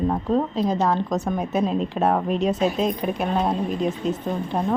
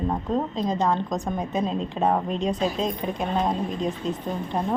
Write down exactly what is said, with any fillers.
నాకు ఇంకా దానికోసం అయితే నేను ఇక్కడ వీడియోస్ అయితే ఎక్కడికి వెళ్ళినా కానీ వీడియోస్ తీస్తూ ఉంటాను.